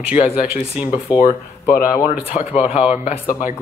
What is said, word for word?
which you guys have actually seen before, but I wanted to talk about how I messed up my